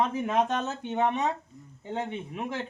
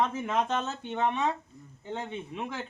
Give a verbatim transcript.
માંથી ના ચાલે પીવામાં એટલે વિહનું કઈ